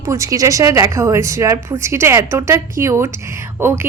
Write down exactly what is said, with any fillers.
পুচকিটার সাথে দেখা হয়েছিল। আর পুচকিটা এতটা কিউট, ওকে